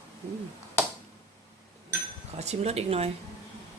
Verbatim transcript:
ขอชิมรสอีกหน่อย